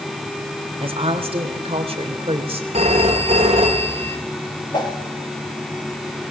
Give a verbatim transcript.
as honesty and culture increase.